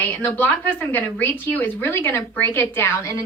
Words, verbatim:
And the blog post I'm going to read to you is really going to break it down in